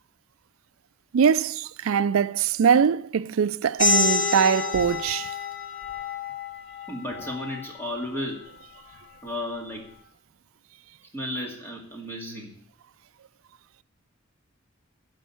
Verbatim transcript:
Yes, and that smell, it fills the entire coach. But someone it's always uh, like smell is uh, amazing.